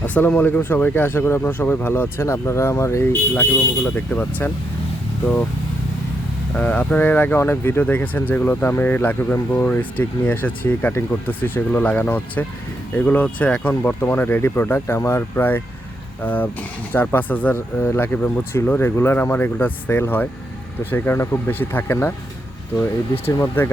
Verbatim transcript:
আসসালামু আলাইকুম সবাইকে, আশা করি আপনারা সবাই ভালো আছেন। আপনারা আমার এই লাকি বাম্বুগুলো দেখতে পাচ্ছেন। তো আপনারা এর আগে অনেক ভিডিও দেখেছেন যেগুলোতে আমি লাকি বাম্বুর স্টিক নিয়ে এসেছি, কাটিং করতেছি, সেগুলো লাগানো হচ্ছে। এগুলো হচ্ছে এখন বর্তমানে রেডি প্রোডাক্ট। আমার প্রায় চার পাঁচ হাজার লাকি বাম্বু ছিল, রেগুলার আমার এগুলো সেল হয়, তো সেই কারণে খুব বেশি থাকে না। তো এই বৃষ্টির মধ্যে